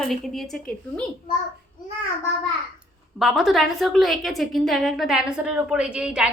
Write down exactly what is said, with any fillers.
রেখে দিয়েছে কে, তুমি? না বাবা। বাবা তো ডাইনোসরগুলো এঁকেছে, কিন্তু এক একটা ডাইনোসরের ওপর এই যে এই